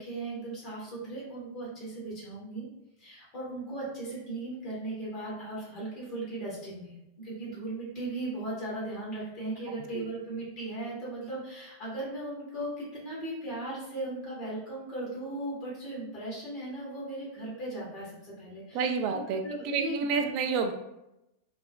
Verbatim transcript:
रखे हैं एकदम साफ-सुथरे, उनको अच्छे से बिछाऊँगी और उनको अच्छे से क्लीन करने के बाद और हल्की-फुल्की डस्टिंग भी, क्योंकि धूल-मिट्टी भी बहुत ज़्यादा ध्यान रखते हैं कि हाँ अगर जी। टेबल पे मिट्टी है तो मतलब अगर मैं उनको कितना भी प्यार से उनका वेलकम कर दूँ, बट जो इम्प्रेशन है ना वो मेरे घर पे जाता है सबसे पहले। सही बात है उनको कि जब भी क्लीanलीनेस नहीं होगी